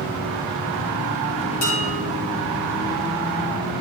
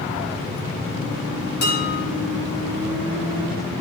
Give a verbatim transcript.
(no speech)